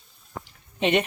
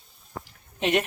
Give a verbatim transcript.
এই যে